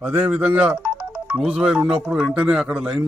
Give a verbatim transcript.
అదేవిధంగా close wire ఉన్నప్పుడు వెంటనే అక్కడ లైన్